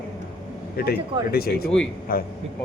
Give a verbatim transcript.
এটাই এটাই চাই। হ্যাঁ।